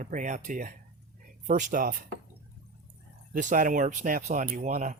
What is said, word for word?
bring out to you. First off, this item where it snaps on, you want to